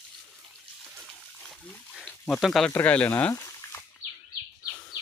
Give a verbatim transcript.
మొత్తం కలెక్టర్ కాయలేనా?